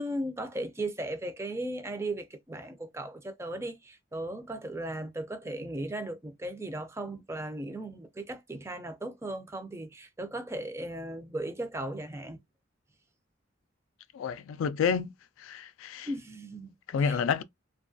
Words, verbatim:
có thể chia sẻ về cái idea về kịch bản của cậu cho tớ đi. Tớ coi thử là tớ có thể nghĩ ra được một cái gì đó không, hoặc là nghĩ ra một, một cái cách triển khai nào tốt hơn không, thì tớ có thể ờ, gửi cho cậu chẳng hạn. Ôi, đắc lực thế, công nhận là đắc